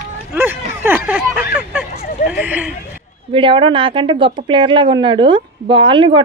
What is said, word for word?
వీడెవడో నాకంటే గొప్ప ప్లేయర్ లాగా ఉన్నాడు. బాల్ని